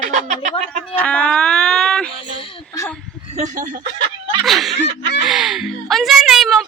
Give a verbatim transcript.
Ah. Unsa na imong